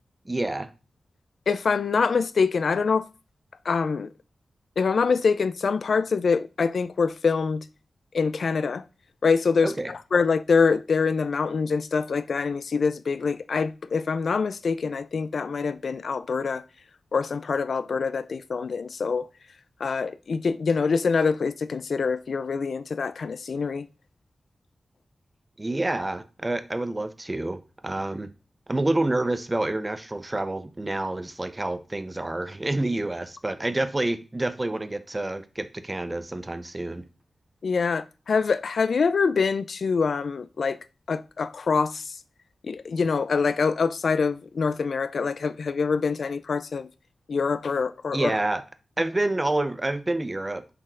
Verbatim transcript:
Yeah. If I'm not mistaken, I don't know if, um, if I'm not mistaken, some parts of it I think were filmed in Canada, right? So there's Okay. parts where like they're they're in the mountains and stuff like that, and you see this big like I if I'm not mistaken, I think that might have been Alberta or some part of Alberta that they filmed in. So uh you ju- you know, just another place to consider if you're really into that kind of scenery. Yeah, I, I would love to. Um, I'm a little nervous about international travel now, just like how things are in the U S, but I definitely definitely want to get to get to Canada sometime soon. Yeah. Have have you ever been to um like a, across y- you know uh, like out, outside of North America? Like have have you ever been to any parts of Europe or or, or Yeah, I've been all over, I've been to Europe.